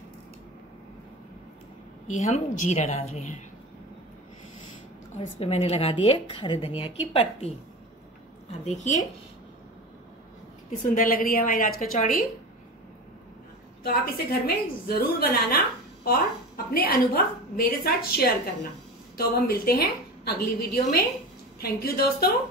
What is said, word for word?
ये हम जीरा डाल रहे हैं और इस पे मैंने लगा दिए हरे धनिया की पत्ती। आप देखिए कितनी सुंदर लग रही है हमारी राज कचौड़ी। तो आप इसे घर में जरूर बनाना और अपने अनुभव मेरे साथ शेयर करना। तो अब हम मिलते हैं अगली वीडियो में। थैंक यू दोस्तों।